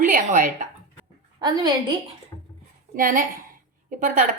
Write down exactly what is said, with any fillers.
ഉള്ളി അങ്ങ് വഴട്ടാം. അതിനുവേണ്ടി ഞാൻ ഇപ്പുറത്ത്